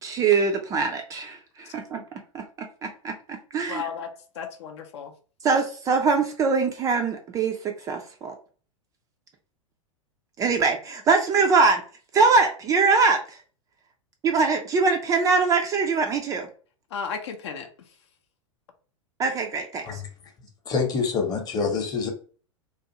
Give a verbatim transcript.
to the planet. Wow, that's that's wonderful. So, so homeschooling can be successful. Anyway, let's move on. Philip, you're up. You want to? Do you want to pin that, Alexa, or do you want me to? Uh, I can pin it. Okay, great. Thanks. Thank you so much, y'all. This is